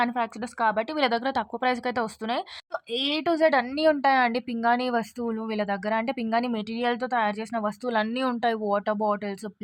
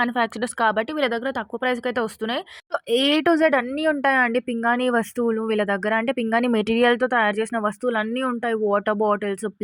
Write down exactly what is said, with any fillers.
Manufacturers కాబట్టి వీళ్ళ దగ్గర తక్కువ ప్రైస్‌కి అయితే వస్తున్నాయి. సో ఏ టు జెడ్ అన్నీ ఉంటాయండి పింగాణీ వస్తువులు వీళ్ళ దగ్గర. అంటే పింగాణీ మెటీరియల్‌తో తయారు చేసిన వస్తువులన్నీ ఉంటాయి. Water bottles,